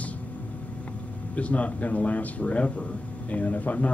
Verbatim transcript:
is not going to last forever. And if I'm not